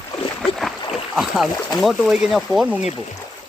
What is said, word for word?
അങ്ങോട്ട് പോയി കഴിഞ്ഞാൽ ഫോൺ മുങ്ങിപ്പോവും.